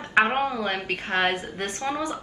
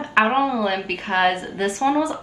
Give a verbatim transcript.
out on a limb because this one was